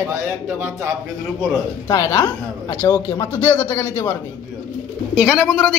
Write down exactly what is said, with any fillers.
একটা বাচ্চা হাফ কেজির উপরে, তাই না? আচ্ছা ওকে, মাত্র দুই হাজার টাকা নিতে পারবে। এখানে বন্ধুরা